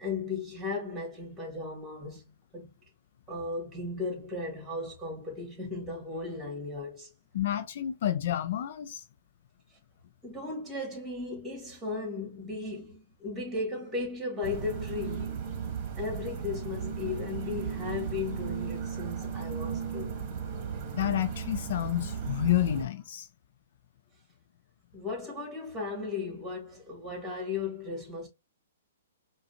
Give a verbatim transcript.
And we have matching pajamas, a, a gingerbread house competition, the whole nine yards. Matching pajamas? Don't judge me, it's fun. We we take a picture by the tree every Christmas Eve, and we have been doing it since I was kid. That actually sounds really nice. What's about your family? What what are your Christmas?